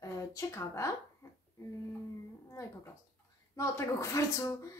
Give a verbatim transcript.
ciekawe. No i po prostu. No tego kwarcu